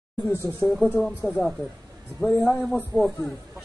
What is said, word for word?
Що я хочу вам сказати, зберігаємо спокій.